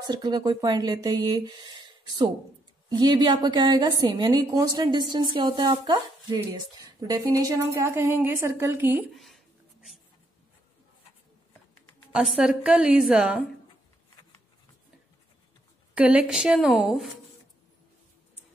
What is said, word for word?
Circle का कोई point लेते हैं ये, सो so, ये भी आपका क्या आएगा सेम, यानी कांस्टेंट डिस्टेंस क्या होता है आपका रेडियस। तो डेफिनेशन हम क्या कहेंगे सर्कल की, a circle is a collection of